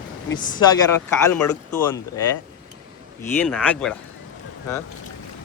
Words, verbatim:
miss ಆಗ್ಯಾರ ಕಾಲು ಮಡಗ್ತು ಅಂದರೆ ಏನಾಗಬೇಡ ಹಾಂ